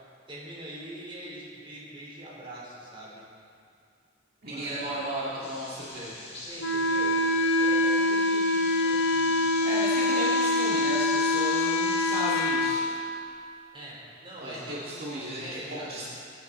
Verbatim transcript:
termina aí e é isso, beijo e abraço, sabe? Ninguém leva uma palavra para o nosso Deus. Sim, é, é assim que é costume, né? As pessoas não fazem isso. É, não, é. Tem o costume de dizer que é